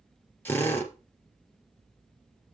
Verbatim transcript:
(no speech)